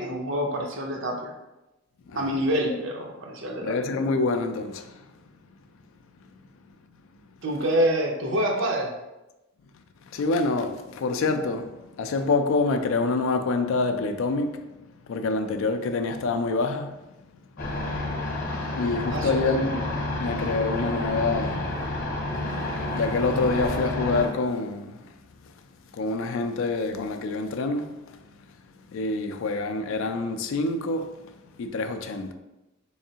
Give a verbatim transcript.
Un juego parecido al de Tapia. A mi nivel, pero parecido al de Tapia. Debe ser muy bueno entonces. ¿Tú qué? ¿Tú juegas pádel? Sí, bueno, por cierto, hace poco me creé una nueva cuenta de Playtomic porque la anterior que tenía estaba muy baja. Y justo ayer me creé una nueva, ya que el otro día fui a jugar con, con una gente con la que yo entreno y juegan, eran cinco y tres ochenta.